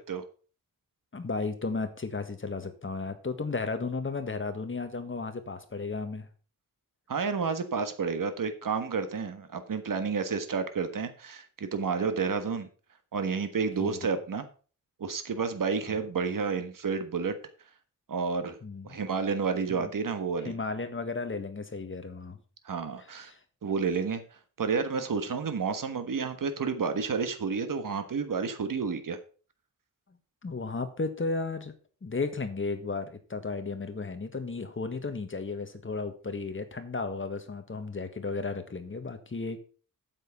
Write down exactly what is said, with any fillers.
तो बाइक तो मैं अच्छी खासी चला सकता हूँ यार। तो तुम देहरादून हो तो मैं देहरादून ही आ जाऊंगा, वहां से पास पड़ेगा हमें। हाँ यार, वहां से पास पड़ेगा तो एक काम करते हैं, अपनी प्लानिंग ऐसे स्टार्ट करते हैं कि तुम आ जाओ देहरादून, और यहीं पे एक दोस्त है हम्म। अपना, उसके पास बाइक है बढ़िया इनफील्ड बुलेट, और हम्म। हिमालयन वाली जो हिम- आती है ना, वो वाली। हिमालयन वगैरह ले लेंगे, सही कह रहे हो हाँ। हाँ, तो वो ले लेंगे। पर यार मैं सोच रहा हूँ कि मौसम अभी यहाँ पे थोड़ी बारिश वारिश हो रही है, तो वहां पे भी बारिश हो रही होगी क्या? वहां पे तो यार देख लेंगे एक बार, इतना तो आइडिया मेरे को है नहीं, तो नहीं होनी तो नहीं चाहिए वैसे, थोड़ा ऊपर ही एरिया ठंडा होगा बस, वहाँ तो हम जैकेट वगैरह रख लेंगे, बाकी एक